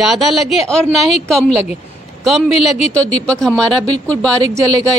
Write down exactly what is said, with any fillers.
ज़्यादा लगे और ना ही कम लगे। कम भी लगी तो दीपक हमारा बिल्कुल बारीक जलेगा।